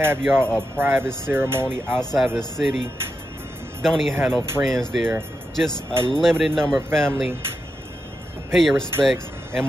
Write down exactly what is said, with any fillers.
Have y'all a private ceremony outside of the city. Don't even have no friends there. Just a limited number of family. Pay your respects. And